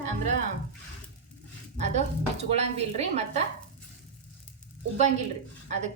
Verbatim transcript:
ಅಂದ್ರೆ ಅದು ಬಿಚ್ಕೊಳಂಗಿಲ್ರಿ ಮತ್ತು ಉಬ್ಬಂಗಿಲ್ರಿ ಅದಕ್ಕೆ